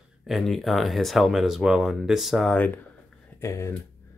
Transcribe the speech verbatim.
and uh, his helmet as well on this side, and